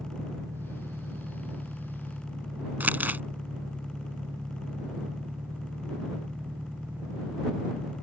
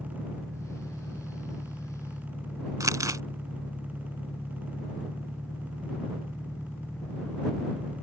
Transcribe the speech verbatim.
(no speech)